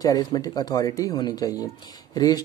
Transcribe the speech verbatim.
चैरिस्मेटिक authority होनी चाहिए।